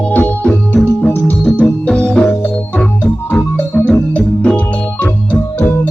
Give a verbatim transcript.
(no speech)